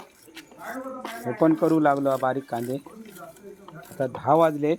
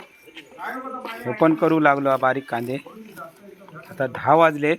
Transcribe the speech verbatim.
Open करू लागलो बारीक कांदे. आता दहा वाजले.